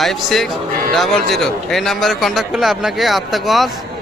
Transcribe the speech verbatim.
five six double zero এই নাম্বারে contact করলে আপনাকে আত্মাগঞ্জ